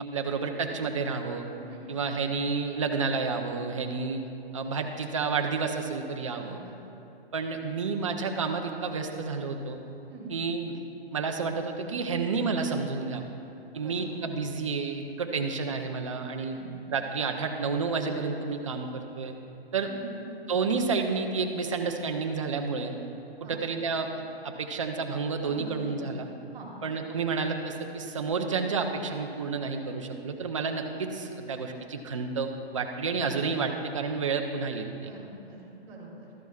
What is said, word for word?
आपल्याबरोबर टचमध्ये राहावं किंवा ह्यानी लग्नाला यावं, ह्यानी अ, भाचीचा वाढदिवस असेल तर यावं. पण मी माझ्या कामात इतका व्यस्त झालो होतो, हं. की मला असं वाटत होतं, की ह्यांनी मला समजून घ्यावं, की मी बरोबर. इतका बिझी आहे, इतकं टेन्शन आहे मला आणि रात्री आठ आठ, नऊ नऊ वाजेपर्यंत मी काम करतोय. तर दोन्ही साइडनी ती एक मिसअंडरस्टँडिंग झाल्यामुळे हां. कुठेतरी त्या अपेक्षांचा भंग दोन्हीकडून झाला. हां. पण तुम्ही म्हणालात तसं, की समोरच्यांच्या अपेक्षा मी पूर्ण नाही करू शकलो, तर मला नक्कीच त्या गोष्टीची खंत वाटली आणि अजूनही वाटते कारण वेळ पुन्हा येत नाही. बरोबर, बरोबर.